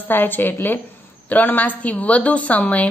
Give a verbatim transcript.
થાય છે એટલે ત્રણ માસથી વધુ સમય